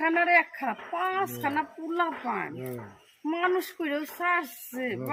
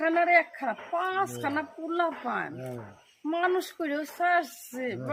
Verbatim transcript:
খানার এক খানা পাঁচ খানা পোলা পান মানুষ করেও সারছে।